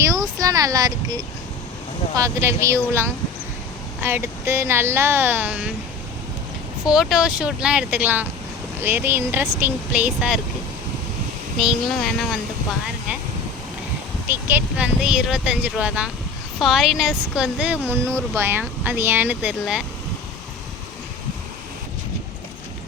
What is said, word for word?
வியூஸ்லாம் நல்லா இருக்குது, பார்க்குற வியூலாம். அடுத்து நல்லா ஃபோட்டோ ஷூட்லாம் எடுத்துக்கலாம். வெரி இன்ட்ரெஸ்டிங் பிளேஸாக இருக்குது. நீங்களும் வேணால் வந்து பாருங்கள். டிக்கெட் வந்து இருபத்தஞ்சி ரூபா தான். ஃபாரினர்ஸ்க்கு வந்து முந்நூறுபாயாம். அது ஏன்னு தெரில.